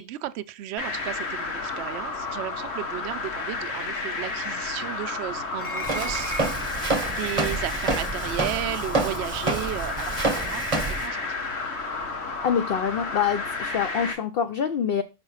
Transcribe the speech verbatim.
début, quand tu es plus jeune, en tout cas c'était mon expérience, j'avais l'impression que le bonheur dépendait de, en effet, de l'acquisition de choses, un bon poste, des affaires matérielles, voyager, euh, alors que maintenant, complètement changé. Ah mais carrément, bah je suis, je suis encore jeune, mais